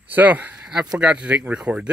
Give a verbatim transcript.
So I forgot to take and record this.